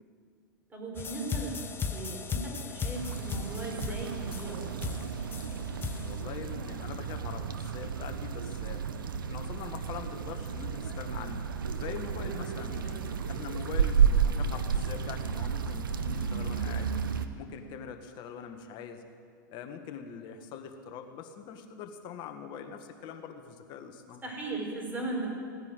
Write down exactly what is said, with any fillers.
طب وبالنسبة للتصريح انت بتبقى شايف الموضوع ازاي؟ والله يعني انا بخاف على الخصوصية بتاعتي، بس احنا وصلنا لمرحلة ما تقدرش ان انت تستغنى عنها، زي الموبايل مثلا. احنا الموبايل بخاف على الخصوصية بتاعتي ان هو ممكن يشتغل وانا قاعد، ممكن الكاميرا تشتغل وانا مش عايز، آه، ممكن ال- يحصل لي اختراق، بس انت مش هتقدر تستغنى عن الموبايل. نفس الكلام برضه في الذكاء الاصطناعي. مستحيل في الزمن ده.